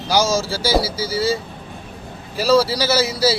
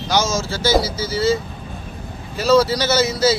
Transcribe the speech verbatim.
ನಾವು ಅವ್ರ ಜೊತೆಗೆ ನಿಂತಿದ್ದೀವಿ. ಕೆಲವು ದಿನಗಳ ಹಿಂದೆ